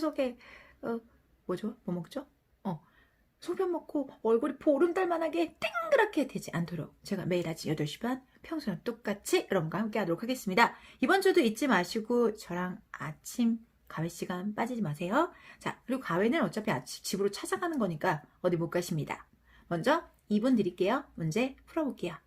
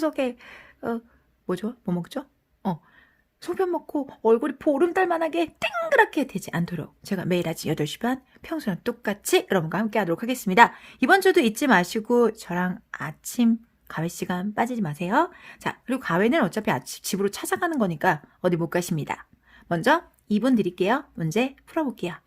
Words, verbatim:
속에 어, 뭐죠? 뭐 먹죠? 어, 소변 먹고 얼굴이 보름달만하게 땡그랗게 되지 않도록 제가 매일 아침 여덟 시 반 평소랑 똑같이 여러분과 함께 하도록 하겠습니다. 이번 주도 잊지 마시고 저랑 아침 가회 시간 빠지지 마세요. 자, 그리고 가회는 어차피 아침 집으로 찾아가는 거니까 어디 못 가십니다. 먼저 이 분 드릴게요. 문제 풀어볼게요.